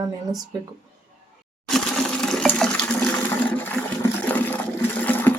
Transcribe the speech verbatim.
ನೆನೆಸ್ಬೇಕು.